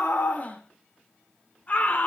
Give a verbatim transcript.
Ah!